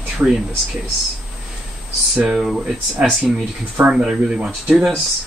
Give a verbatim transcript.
three in this case. So it's asking me to confirm that I really want to do this.